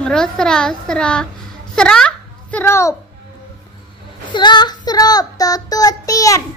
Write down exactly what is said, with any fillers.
Rơ sra sra sra srop sra srop to tua tiền